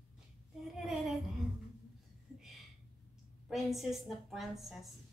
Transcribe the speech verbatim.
Princess na princess.